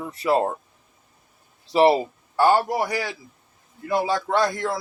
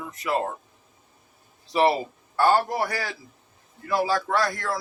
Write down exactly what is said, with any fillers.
short. So I'll go ahead and, you know, like right here on